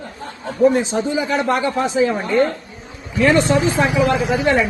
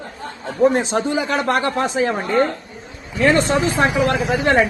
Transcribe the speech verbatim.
అబ్బో మేము చదువుల కాడ బాగా పాస్ అయ్యామండి. నేను చదువు సంకల వరకు చదివాలండి.